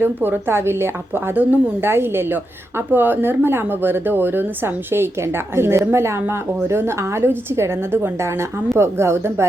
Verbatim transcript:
പുറത്താവില്ലേ? അപ്പോൾ അതൊന്നും ഉണ്ടായില്ലല്ലോ. അപ്പോൾ നിർമ്മലാമ്മ വെറുതെ ഓരോന്ന് സംശയിക്കേണ്ട, നിർമ്മലാമ്മ ഓരോന്ന് ആലോചിച്ച് കിടന്നത് കൊണ്ടാണ്. അമ്മ ഗൗതം